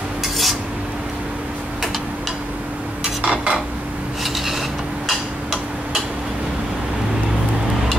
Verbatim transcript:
(no speech)